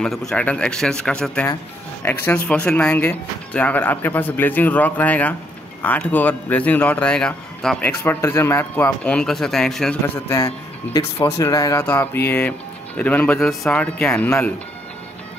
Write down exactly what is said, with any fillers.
मतलब कुछ items exchange कर सकते हैं। एक्सचेंज फॉसिल में आएंगे तो अगर आपके पास ब्लेजिंग रॉक रहेगा, आठ को अगर ब्लेजिंग रॉड रहेगा तो आप एक्सपर्ट ट्रेजर मैप को आप ऑन कर सकते हैं, एक्सचेंज कर सकते हैं। डिस्क फॉसिल रहेगा तो आप ये रिबन बजल साठ क्या है नल